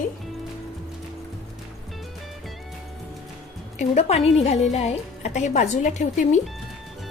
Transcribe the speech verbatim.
एवढं पाणी निघालेलं आहे. आता हे बाजूला ठेवते मी